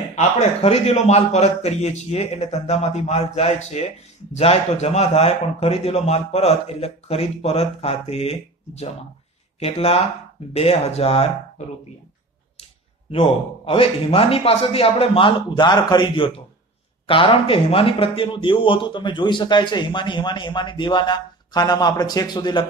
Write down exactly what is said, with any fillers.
આપણે ખરીદેલો માલ પરત કરીએ છીએ એટલે ધંધામાંથી માલ જાય છે, જાય તો જમા થાય, પણ ખરીદેલો માલ પરત એટલે ખરીદ પરત ખાતે જમા. કેટલા? બે હજાર રૂપિયા. જો હવે હિમાની પાસેથી આપણે માલ ઉધાર ખરીદ્યો હતો, કારણ કે હિમાની પ્રત્યેનું દેવું હતું. તમે જોઈ શકાય છે હિમાની હિમાની હિમાની દેવાના ખાનામાં આપણે છેક સુધી લખતા